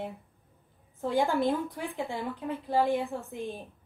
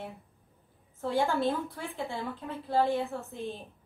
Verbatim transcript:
So ya también es un twist que tenemos que mezclar y eso sí.